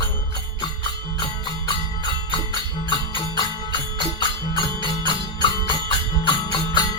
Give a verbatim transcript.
(no speech)